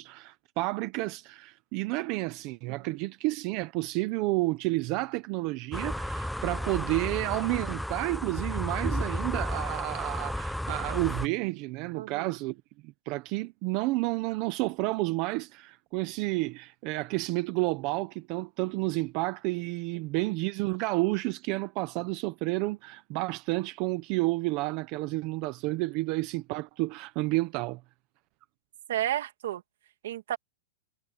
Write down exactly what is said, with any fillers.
fábricas, e não é bem assim. Eu acredito que sim, é possível utilizar a tecnologia para poder aumentar, inclusive, mais ainda a, a, o verde, né, no caso, para que não, não, não, não soframos mais com esse é, aquecimento global que tão, tanto nos impacta, e bem dizem os gaúchos que ano passado sofreram bastante com o que houve lá naquelas inundações devido a esse impacto ambiental. Certo. Então,